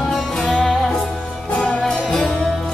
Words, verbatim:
(no speech)